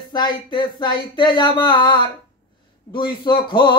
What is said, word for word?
চাইতে চাইতে আমার দুই চোখ